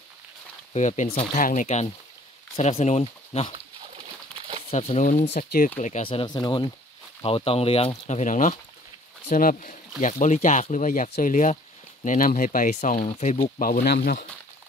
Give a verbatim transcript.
เพื่อเป็นสองทางในการสนับสนุนเนาะสนับสนุนสักจึกและก็สนับสนุนเผาตองเหลืองนะพี่น้องเนาะสำหรับอยากบริจาคหรือว่าอยากช่วยเหลือแนะนำให้ไปส่อง เฟซบุ๊ก บ่าวบุญนำเนาะ